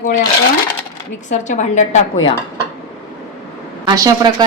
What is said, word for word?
गोळे आपण मिक्सरच्या भांड्यात टाकूया. अशा प्रकारे